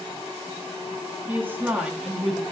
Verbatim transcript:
He is sly and witty.